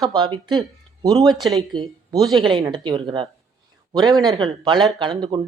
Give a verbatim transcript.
பாவித்து உருவச்சிலைக்கு பூஜைகளை நடத்தி வருகிறார். உறவினர்கள் பலர் கலந்து கொண்டு